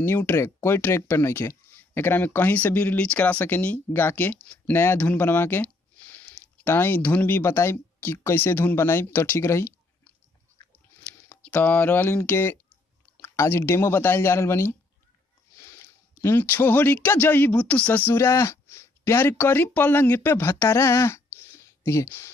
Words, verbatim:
New track कोई track पर नहीं है, एकरा में कहीं से भी रिलीज करा सकेनी गा के नया धुन बनवा के। ताई धुन भी बताई कि कैसे धुन बनाई तो ठीक रही। तो रोलिन के आज डेमो बताए जा रहा बनी। छोड़ी का जईबू तू ससुरा प्यार करी पलंग पे भतारा। देखिए